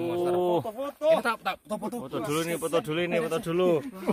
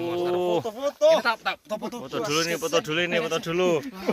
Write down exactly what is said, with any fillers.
Foto-foto. Foto dulu nih, foto dulu ini, foto dulu.